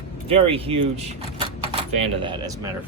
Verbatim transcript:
Very huge fan of that, as a matter of